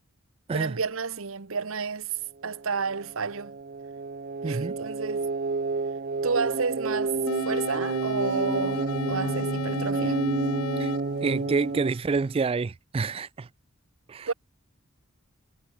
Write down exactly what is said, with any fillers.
Pero en Ah, pierna sí, en pierna es hasta el fallo. ujú. Entonces, ¿tú haces más fuerza o, o haces hipertrofia? Eh, ¿qué, qué diferencia hay?